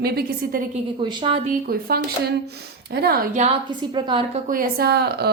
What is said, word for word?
मे भी किसी तरीके की कोई शादी, कोई फंक्शन है ना, या किसी प्रकार का कोई ऐसा